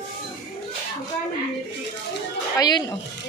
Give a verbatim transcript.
Ayun oh.